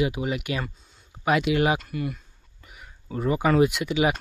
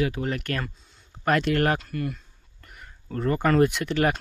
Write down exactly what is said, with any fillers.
તો એટલે કેમ પાંત્રીસ લાખનું રોકાણ હોય છત્રીસ લાખ